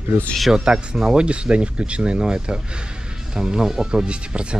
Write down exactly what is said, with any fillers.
Плюс еще таксы, налоги сюда не включены, но это там, ну, около десяти процентов.